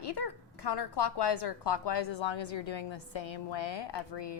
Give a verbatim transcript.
either counterclockwise or clockwise, as long as you're doing the same way every